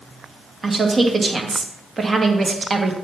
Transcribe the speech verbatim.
I shall take the chance, but having risked everything,